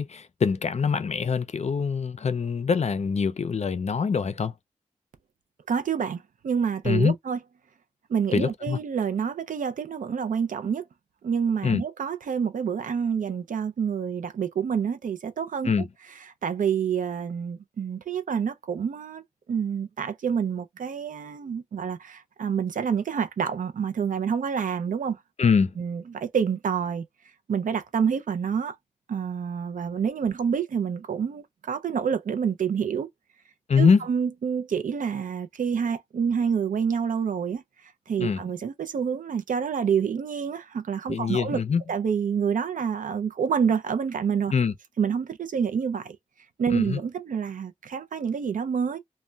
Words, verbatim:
tình cảm nó mạnh mẽ hơn, kiểu, hơn rất là nhiều, kiểu, lời nói đồ hay không? Có chứ bạn, nhưng mà tùy Ừm hứm. lúc thôi. Mình Tùy nghĩ là lúc, đúng hông? cái lời nói với cái giao tiếp nó vẫn là quan trọng nhất, nhưng mà Ừm. nếu có thêm một cái bữa ăn dành cho người đặc biệt của mình á thì sẽ tốt hơn chứ. Ừm. Tại vì, ờ, ừm, thứ nhất là nó cũng, ơ, ừm, tạo cho mình một cái, á, gọi là, à, mình sẽ làm những cái hoạt động mà thường ngày mình hông có làm, đúng hông? Ừm. Ừm, phải tìm tòi, mình phải đặt tâm huyết vào nó, ờ, và nếu như mình không biết thì mình cũng có cái nỗ lực để mình tìm hiểu. Ừm Chứ hứm. không, ưm, chỉ là khi hai hai người quen nhau lâu rồi á, thì Ừm. mọi người sẽ có cái xu hướng là cho đó là điều hiển nhiên á, hoặc là không Hiển còn nỗ nhiên, lực ừm hứm. tại vì người đó là, ờ, của mình rồi, ở bên cạnh mình rồi, Ừm. thì mình hông thích cái suy nghĩ như vậy. Nên Ừm mình hứm. vẫn thích là khám phá những cái gì đó mới.